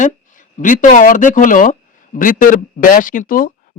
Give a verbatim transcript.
বৃত্ত অর্ধেক হলো বৃত্তের ব্যাস কিন্তু